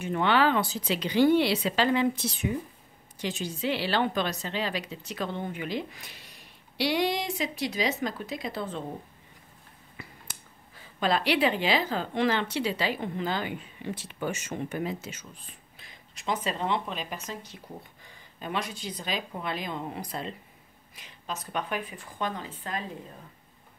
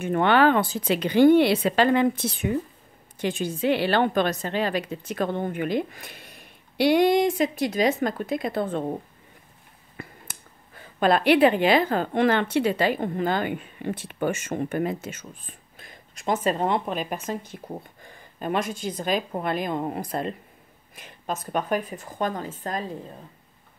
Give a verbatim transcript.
du noir, ensuite c'est gris et c'est pas le même tissu qui est utilisé. Et là on peut resserrer avec des petits cordons violets. Et cette petite veste m'a coûté quatorze euros. Voilà, et derrière on a un petit détail, on a une petite poche où on peut mettre des choses. Je pense que c'est vraiment pour les personnes qui courent. Euh, moi j'utiliserai pour aller en, en salle. Parce que parfois il fait froid dans les salles et... Euh,